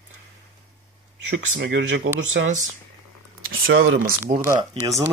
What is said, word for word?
Şu kısmı görecek olursanız server'ımız burada yazılı.